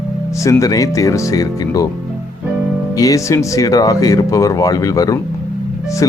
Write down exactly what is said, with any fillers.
சிந்தனை தேர்வு செய்கின்றோம். இயேசுவின் சீடராக இருப்பவர் வாழ்வில் வரும் சில